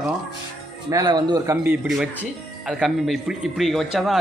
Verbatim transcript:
மேலே வந்து ஒரு கம்பி இப்படி வச்சு அது கம்பி இப்படி இப்படி வச்சா தான்